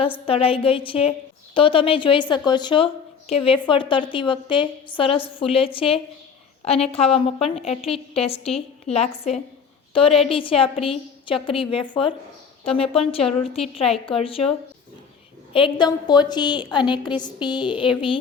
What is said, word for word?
સરસ તળાઈ ગઈ છે। તો તમે જોઈ શકો છો કે વેફર તળતી વખતે સરસ ફૂલે છે અને ખાવામાં પણ એટલી ટેસ્ટી લાગશે। તો રેડી છે આપણી ચકરી વેફર। તમે પણ જરૂરથી ટ્રાય કરજો। એકદમ પોચી અને ક્રિસ્પી એવી